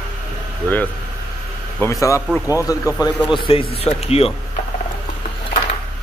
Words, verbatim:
Beleza? Vamos instalar por conta do que eu falei pra vocês. Isso aqui, ó.